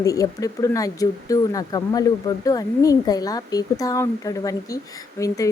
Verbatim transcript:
ఎప్పుడెప్పుడు నా జుట్టు, నా కమ్మలు, బొట్టు అన్నీ ఇంకా ఇలా పీకుతూ ఉంటాడు. వానికి వింత